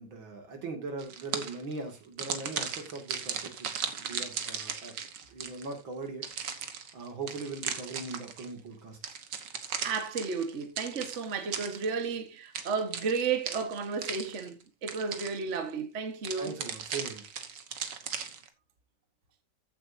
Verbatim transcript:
And uh, I think there are there are many as- there are many aspects of this topic which we have uh, uh, you know not covered yet. Uh, hopefully, we'll be covering in the upcoming podcast. Absolutely. Thank you so much. It was really a great uh, conversation. It was really lovely. Thank you. Thanks a lot. Same here.